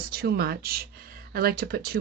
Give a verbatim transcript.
too much. I like to put too